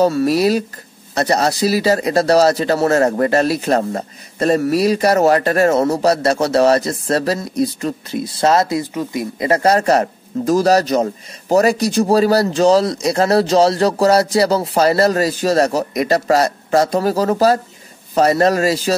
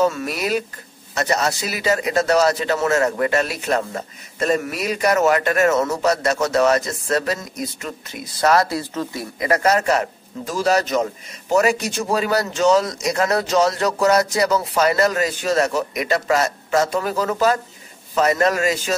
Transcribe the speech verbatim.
Milk, আচ্ছা আশি litre এটা দেওয়া আছে, এটা মনে রাখবে, এটা লিখলাম না। তাহলে মিল্ক আর ওয়াটারের অনুপাত দেখো দেওয়া আছে সেভেন ইস টু থ্রি, সাত ইস টু তিন। এটা কার কার? দুধ আর জল। পরে কিছু পরিমাণ জল, এখানেও জল যোগ করা হচ্ছে এবং ফাইনাল রেশিও দেখো, এটা প্রাথমিক অনুপাত, ফাইনাল রেশিও